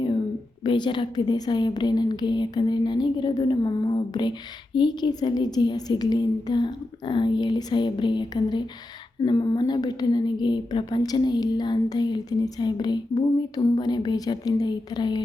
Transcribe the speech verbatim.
ಬೇಜಾರಾಗ್ತಿದೆ ಸಾಹೇಬ್ರೆ ನನಗೆ, ಯಾಕಂದರೆ ನನಗಿರೋದು ನಮ್ಮಮ್ಮ ಒಬ್ಬರೇ. ಈ ಕೇಸಲ್ಲಿ ಜಯ ಸಿಗಲಿ ಅಂತ ಹೇಳಿ ಸಾಹೇಬ್ರೆ, ಯಾಕಂದರೆ ನಮ್ಮಮ್ಮನ ಬಿಟ್ಟರೆ ನನಗೆ ಪ್ರಪಂಚನೇ ಇಲ್ಲ ಅಂತ ಹೇಳ್ತೀನಿ ಸಾಹೇಬ್ರೆ. ಭೂಮಿ ತುಂಬಾ ಬೇಜಾರದಿಂದ ಈ ಥರ ಹೇಳಿ